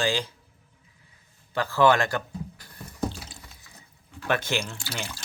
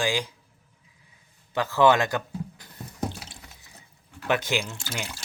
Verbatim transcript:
เลยปลาข้อแล้วกับปลาเข็งเนี่ย